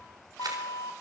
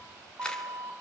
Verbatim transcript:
(no speech)